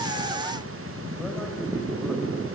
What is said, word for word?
(no speech)